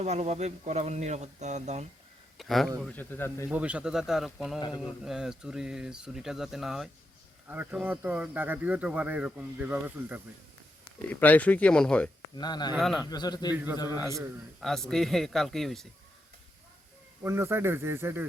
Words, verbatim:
ভালোভাবে করা নিরাপত্তা দান, হ্যাঁ ভবিষ্যতে যাতে ভবিষ্যতে যাতে আর কোনো চুরি চুরিটা যাতে না হয়। আর সময় তো ডাকাতিও তো পারে এরকম যেভাবে চলতে পারে। প্রায়শই কি এমন হয়? না না না না, আজকে কালকেই হয়েছে, অন্য সাইডে হয়েছে, এই সাইডে